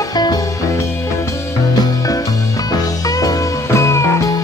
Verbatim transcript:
(no speech)